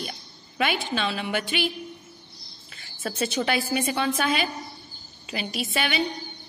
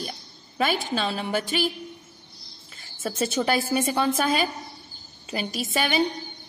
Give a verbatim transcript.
Right. Now number three, सबसे छोटा इसमें से कौन सा है? Twenty seven.